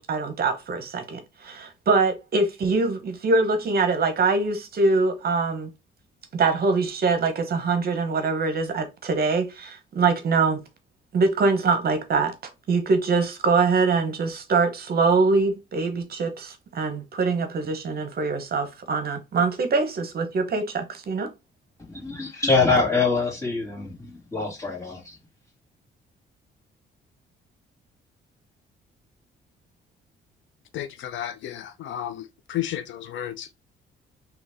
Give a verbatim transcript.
I don't doubt for a second. But if you if you're looking at it like I used to, um, that holy shit, like it's a hundred and whatever it is at today, like no, Bitcoin's not like that. You could just go ahead and just start slowly, baby chips, and putting a position in for yourself on a monthly basis with your paychecks, you know? Shout out L L Cs and lost write-offs. Thank you for that. Yeah, um, appreciate those words.